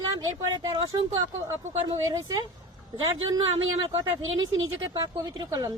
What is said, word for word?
এরপরে তার অসংখ্য অপকর্ম বের হয়েছে, যার জন্য আমি আমার কথা ফিরে নিয়েছি, নিজেকে পাক পবিত্র করলাম।